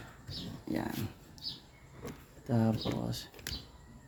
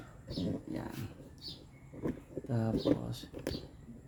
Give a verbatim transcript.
Yan. Tapos